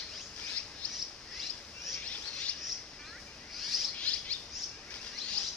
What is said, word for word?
(no speech)